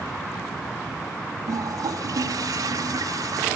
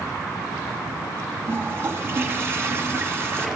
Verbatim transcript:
(no speech)